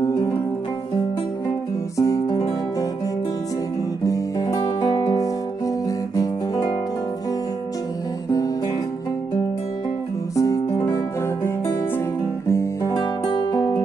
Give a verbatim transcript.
(no speech)